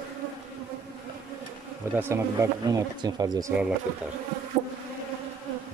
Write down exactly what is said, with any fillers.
Vă dați seama că bag, nu mai puțin față de solar la cântar.